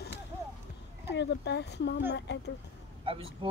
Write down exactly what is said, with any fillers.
You're the best mama ever. I was born